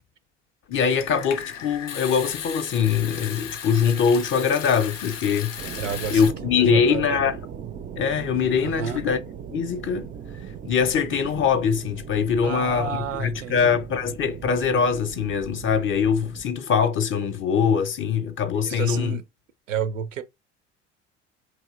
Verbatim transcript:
E aí acabou que, tipo, é igual você falou, assim, é, tipo, juntou o útil ao agradável, porque É algo assim eu que Deus já mirei tá. na, é, eu mirei na Aham. atividade física e acertei no hobby, assim, tipo, aí virou uma, uma Ah, entendi. prática praze- prazerosa, assim mesmo, sabe? Aí eu sinto falta se eu não vou, assim, acabou Isso sendo um, assim é algo que